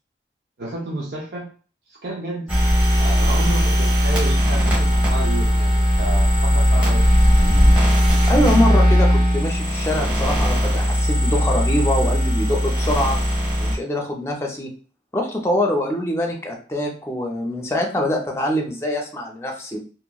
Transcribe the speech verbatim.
دخلت المستشفى بس كان بجد أنا عمري ما كنت متخيل إن أنا هاخد شعر ايوه، مره كده كنت ماشي في الشارع بصراحه، فجاه حسيت بدوخه رهيبه وقلبي بيدق بسرعه ومش قادر اخد نفسي. رحت طوارئ وقالوا لي بانيك اتاك، ومن ساعتها بدات اتعلم ازاي اسمع لنفسي.